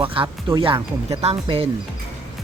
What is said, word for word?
ครับตัวอย่างผมจะตั้งเป็น